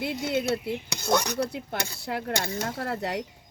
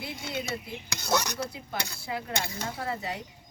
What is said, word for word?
দিয়ে যদি কচি কচি পাট শাক রান্না করা যায়